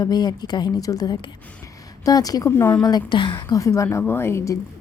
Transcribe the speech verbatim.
তবেই আর কি কাহিনী চলতে থাকে। তো আজকে খুব নর্মাল একটা কফি বানাবো। এই যে